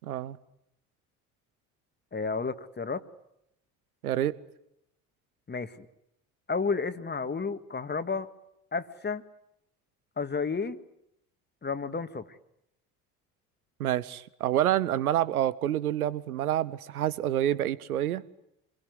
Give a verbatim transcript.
اه. إيه، اقول لك اختيارات. يا ريت. ماشي. اول اسم هقوله كهربا، قفشه، اجاييه، رمضان صبحي. ماشي، اولا الملعب اه كل دول لعبوا في الملعب، بس حاسس اجاييه بعيد شويه.